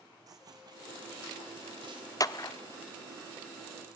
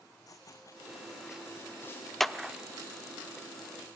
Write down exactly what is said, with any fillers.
(no speech)